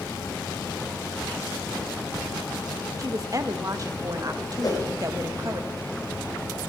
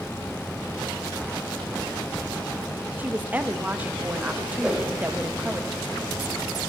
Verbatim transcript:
She was ever watching for an opportunity that would encourage her.